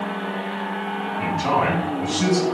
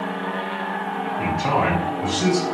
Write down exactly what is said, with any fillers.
In time, since